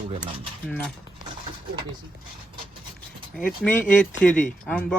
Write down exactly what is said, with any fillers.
It me eight three. I'm